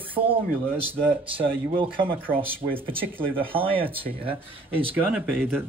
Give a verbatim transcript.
formulas that uh, you will come across with particularly the higher tier is going to be that